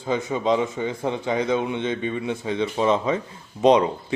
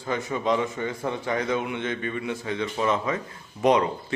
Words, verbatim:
ছয়শো বারোশো এছাড়া চাহিদা অনুযায়ী বিভিন্ন সাইজের করা হয় বড়।